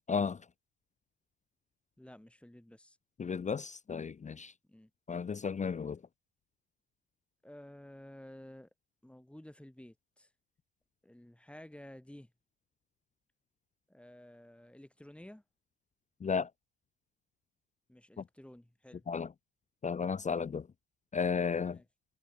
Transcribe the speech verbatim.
اه. لا مش في البيت بس. في البيت بس، طيب ماشي. مم. وانا ده سؤال مهم برضه. أه موجودة في البيت. الحاجة دي أه إلكترونية. لا. مش إلكتروني، حلو. لا لا. طب انا اسالك بقى. آه ماشي.